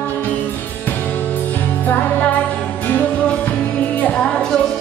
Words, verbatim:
Fight like a beautiful tree, I chose